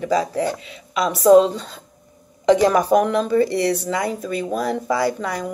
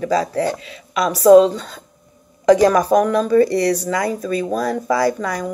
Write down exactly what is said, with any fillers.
about that. Um, so again, my phone number is nine three one, five nine one